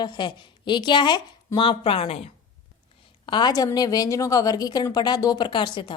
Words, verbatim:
है। ये क्या है? माप प्राण है। आज हमने व्यंजनों का वर्गीकरण पढ़ा, दो प्रकार से था।